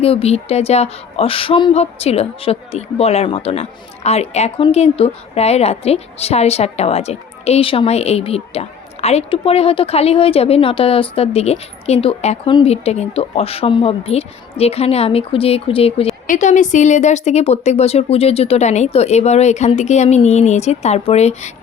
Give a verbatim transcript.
ভিড়টা যা অসম্ভব ছিল সত্যি বলার মতো না। আর এখন কিন্তু প্রায় রাত্রি সাড়ে সাতটা বাজে, এই সময় এই ভিড়টা আর একটু পরে হয়তো খালি হয়ে যাবে নটা দশটার দিকে, কিন্তু এখন ভিড়টা কিন্তু অসম্ভব ভিড়, যেখানে আমি খুঁজে খুঁজে খুঁজে এই তো আমি সি লেদার্স থেকে প্রত্যেক বছর পুজোর জুতোটা নেই, তো এবারও এখান থেকেই আমি নিয়ে নিয়েছি। তারপরে